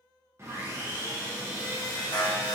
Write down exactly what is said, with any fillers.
(no speech)